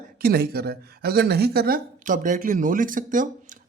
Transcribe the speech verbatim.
कि नहीं कर रहा है। अगर नहीं कर रहा तो आप डायरेक्टली नो लिख सकते हो।